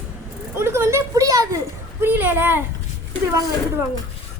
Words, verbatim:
உனக்கு வந்து புரியாது, புரியல இப்படி வாங்க, இப்படி வாங்க.